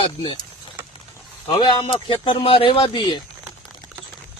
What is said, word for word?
ને હવે આમાં ખેતરમાં રહેવા દઈએ